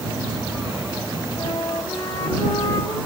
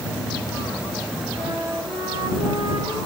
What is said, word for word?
(no speech)